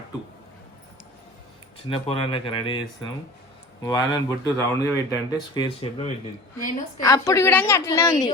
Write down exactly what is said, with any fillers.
బొట్టు చిన్న పొరాలకి రెడీ చేస్తాం. వాళ్ళని బొట్టు రౌండ్ గా పెట్టంటే స్క్వేర్ షేప్ లో పెట్టింది. అప్పుడు కూడా అట్లనే ఉంది.